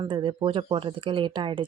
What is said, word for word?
இருந்தது, பூஜை போடுறதுக்கு லேட்டாக ஆகிடுச்சு.